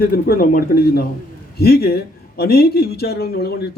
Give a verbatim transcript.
ಇದನ್ನು ಕೂಡ ನಾವು ಮಾಡ್ಕೊಂಡಿದ್ದೀವಿ. ನಾವು ಹೀಗೆ ಅನೇಕ ವಿಚಾರಗಳನ್ನು ಒಳಗೊಂಡಿರ್ತೀವಿ.